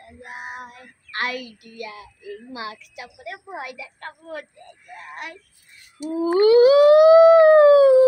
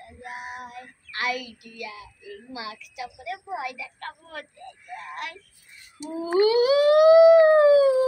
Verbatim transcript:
Idea এই মাস্কটা পরে ভয় দেখাবো।